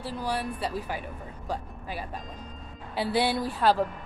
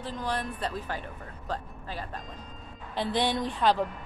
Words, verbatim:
ones that we fight over, but I got that one. And then we have a